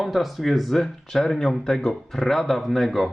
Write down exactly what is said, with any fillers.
kontrastuje z czernią tego pradawnego